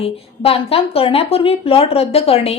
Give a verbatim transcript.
बांधकाम करण्यापूर्वी प्लॉट रद्द करणे